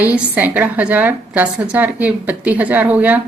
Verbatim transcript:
सैकड़ा हजार, दस हजार, ये बत्ती हजार हो गया।